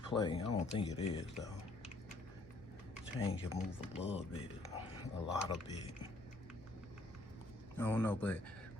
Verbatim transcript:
play. I don't think it is though. Chain can move a little bit, a lot of bit. I don't know, but